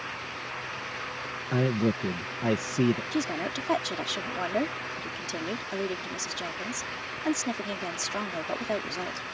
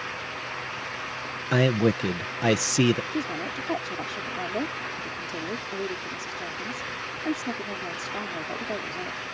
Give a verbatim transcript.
I am wicked. I see that. Excuse me, to fetch it, Sugar Brightly, continued, alluding to Missus Jenkins, and sniffing again stronger but without result.